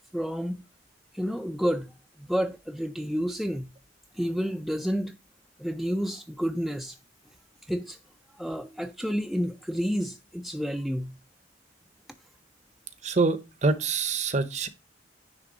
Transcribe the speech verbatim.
from you know good, but reducing evil doesn't reduce goodness. It's uh, actually increase its value. So that's such